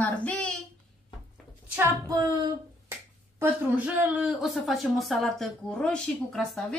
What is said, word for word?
ardei, ceapă, pătrunjel, o să facem o salată cu roșii, cu castraveți.